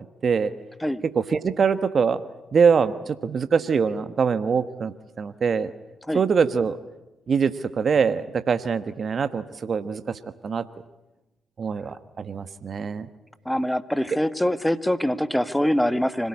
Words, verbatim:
て、はい。結構フィジカルとかではちょっと難しいような場面も大きくなってきたので、はい。そういうとこはちょっと技術とかで打開しないといけないなと思って、すごい難しかったなって思いはありますね。ああ、もうやっぱり成長成長期の時はそういうのありますよね。